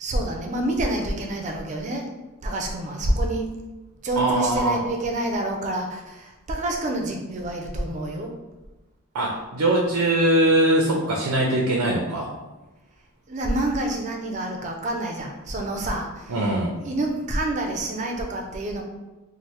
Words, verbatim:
そうだね、まあ見てないといけないだろうけどね、高橋君はそこに上京してないといけないだろうから、高橋君の実費はいると思うよ。あ、常駐そっかしないといけないのか。万が一何があるか分かんないじゃん。そのさ、うん、犬噛んだりしないとかっていうの